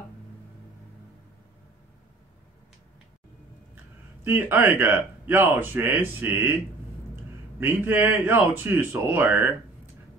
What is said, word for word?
第二个要学习，明天要去首尔，